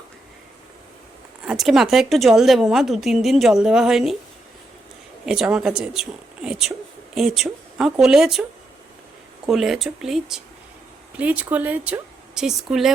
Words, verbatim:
আজকে মাথায় একটু জল দেবো মা, দু তিন দিন জল দেওয়া হয়নি। এছো আমার কাছে, এছো এছো এছো আমার কোলে, এছো কোলে, এছো প্লিজ প্লিজ কোলে, এছো। স্কুলে